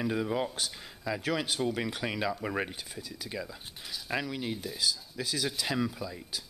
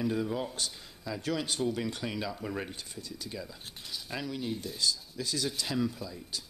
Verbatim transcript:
end of the box. Our joints have all been cleaned up, we're ready to fit it together. And we need this. This is a template.